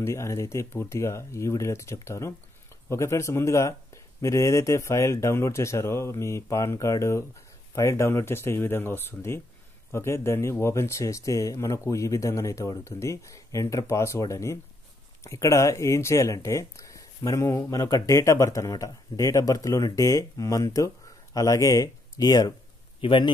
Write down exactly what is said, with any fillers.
ఉంది అనేది అయితే పూర్తిగా ఈ వీడియోలో అయితే చెప్తాను. ఓకే ఫ్రెండ్స్, ముందుగా మీరు ఏదైతే ఫైల్ డౌన్లోడ్ చేశారో మీ పాన్ కార్డు ఫైల్ డౌన్లోడ్ చేస్తే ఈ విధంగా వస్తుంది. ఓకే, దాన్ని ఓపెన్ చేస్తే మనకు ఈ విధంగానైతే అడుగుతుంది ఎంటర్ పాస్వర్డ్ అని. ఇక్కడ ఏం చేయాలంటే మనము మన ఒక డేట్ ఆఫ్ బర్త్ అనమాట, డేట్ ఆఫ్ బర్త్లోని డే, మంత్, అలాగే ఇయర్ ఇవన్నీ